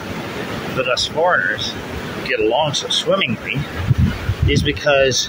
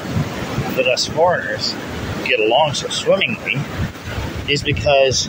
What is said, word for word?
that us foreigners get along so swimmingly is because